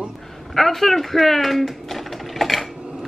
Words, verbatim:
Outside of Cran.